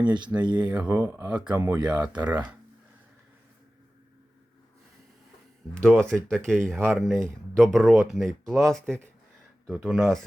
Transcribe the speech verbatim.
сонячного акумулятора. Досить такий гарний добротний пластик. Тут у нас